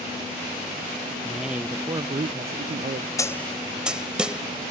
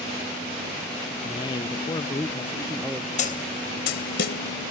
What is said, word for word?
Dang, before burritos, something else.